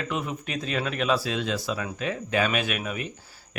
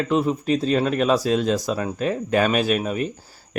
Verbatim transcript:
two fifty three హండ్రెడ్కి ఎలా sale చేస్తారంటే డ్యామేజ్ అయినవి